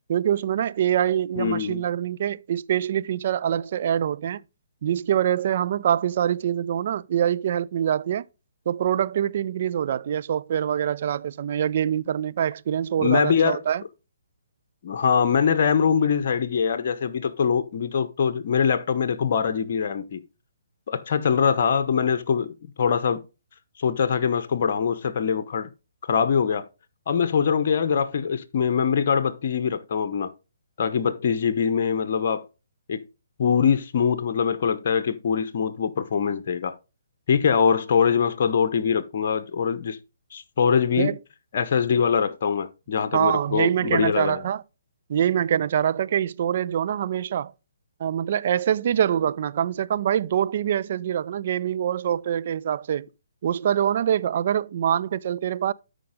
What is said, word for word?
क्योंकि उसमें ना एआई या मशीन हम्म। लर्निंग के स्पेशली फीचर अलग से ऐड होते हैं, जिसकी वजह से हमें काफी सारी चीजें जो है ना एआई की हेल्प मिल जाती है। तो प्रोडक्टिविटी इंक्रीज हो जाती है सॉफ्टवेयर वगैरह चलाते समय, या गेमिंग करने का एक्सपीरियंस और मैं ज्यादा भी अच्छा यार, होता है। हाँ मैंने रैम रोम भी डिसाइड किया यार। जैसे अभी तक तो लो अभी तो, तो मेरे लैपटॉप में देखो बारह जीबी रैम थी, तो अच्छा चल रहा था, तो मैंने उसको थोड़ा सा सोचा था कि मैं उसको बढ़ाऊंगा, उससे पहले वो खर, खराब ही हो गया। अब मैं सोच रहा हूँ कि यार ग्राफिक इसमें मेमोरी कार्ड बत्तीस जीबी रखता हूँ अपना, ताकि बत्तीस जीबी में मतलब आप एक पूरी स्मूथ, मतलब मेरे को लगता है कि पूरी स्मूथ वो परफॉर्मेंस देगा। ठीक है, और स्टोरेज में उसका दो टीबी रखूंगा, और जिस स्टोरेज भी देख, एसएसडी वाला रखता हूँ मैं, जहां तक मेरे हाँ को यही मैं कहना बढ़िया चाह लग रहा रहा है। था। यही मैं कहना चाह रहा था कि स्टोरेज जो ना हमेशा अ, मतलब एसएसडी जरूर रखना, कम से कम भाई दो टीबी एसएसडी रखना गेमिंग और सॉफ्टवेयर के हिसाब से। उसका जो है ना देख, अगर मान के चल तेरे पास